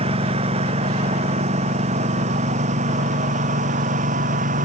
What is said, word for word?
(no speech)